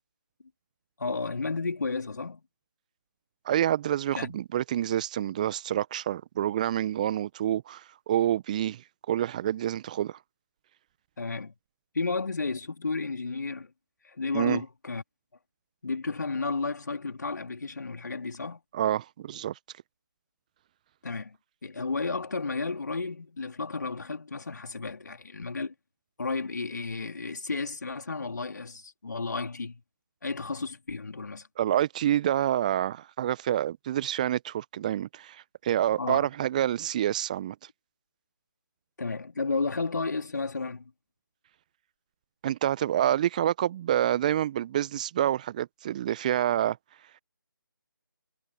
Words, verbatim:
اه اه المادة دي كويسة صح؟ اي حد لازم ياخد يعني operating system data structure programming واحد و اتنين او بي، كل الحاجات دي لازم تاخدها. تمام. في مواد زي السوفت وير انجينير دي برضو امم ك... دي بتفهم منها اللايف سايكل بتاع الابليكيشن والحاجات دي صح؟ اه بالظبط كده. تمام. هو ايه اكتر مجال قريب لفلاتر لو دخلت مثلا حاسبات؟ يعني المجال قريب ايه ايه سي اس مثلا ولا اي اس ولا اي تي؟ اي تخصص فيهم دول مثلا؟ الاي تي ده حاجة فيها بتدرس فيها نتورك دايما، هي اه اقرب حاجة للسي اس عامة. تمام. طب لو دخلت اي اس مثلا؟ انت هتبقى ليك علاقة ب- دايما بالبيزنس بقى والحاجات اللي فيها